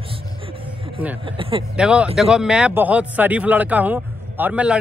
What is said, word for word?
देखो देखो मैं बहुत शरीफ लड़का हूँ और मैं